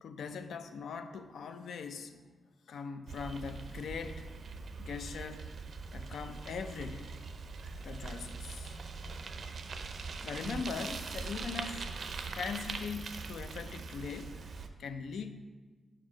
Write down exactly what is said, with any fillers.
to desert of not to always come from the great gesture that come every day the choices. But remember that even of fancy to effective today can lead